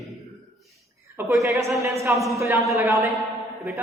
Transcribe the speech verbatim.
अब कोई कहेगा सर लेंस का हम सिंपल जान से लगा लें, तो बेटा